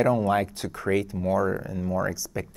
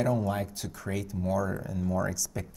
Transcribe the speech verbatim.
I don't like to create more and more expectations